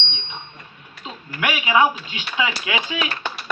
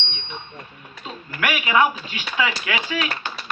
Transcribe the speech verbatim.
तो मैं कह रहा हूँ जिस तरह कैसे